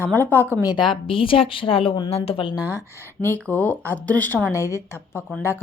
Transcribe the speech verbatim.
తమలపాకు మీద బీజాక్షరాలు ఉన్నందువలన నీకు అదృష్టం అనేది తప్పకుండా